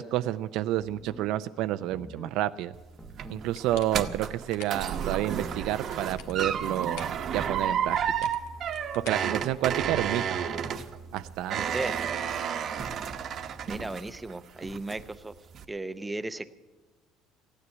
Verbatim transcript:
cosas, muchas dudas y muchos problemas se pueden resolver mucho más rápido. Incluso creo que se va todavía a investigar para poderlo ya poner en práctica. Porque la computación cuántica era un mito. Hasta antes. Mira, buenísimo. Ahí Microsoft que lidera ese